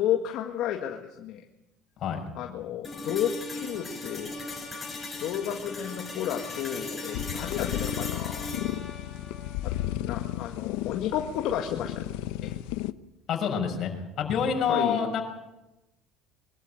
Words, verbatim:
そう考えたらですね、はい、あの同級生、同学年の子らと何やってたのかな、あなあの鬼ごっことかしてましたね。あ、そうなんですね。あ、病院の、はい、な